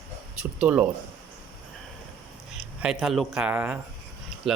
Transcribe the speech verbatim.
ชุดตัวโหลดให้ท่านลูกค้า